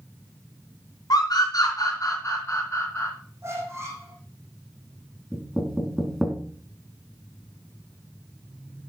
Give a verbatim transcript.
(no speech)